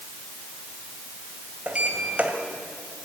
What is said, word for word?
(no speech)